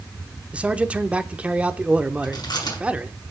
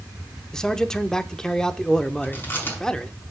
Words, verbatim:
The sergeant turned back to carry out the order, muttering, "Confederate?